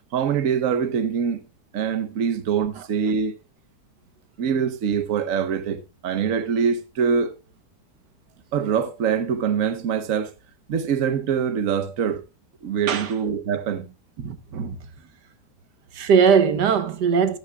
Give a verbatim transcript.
How many days are we thinking? And please don't say we will see for everything. I need at least uh, a rough plan to convince myself this isn't a disaster waiting to happen. Fair enough. Let's